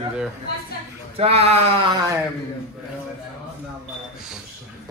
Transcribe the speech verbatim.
There. Time!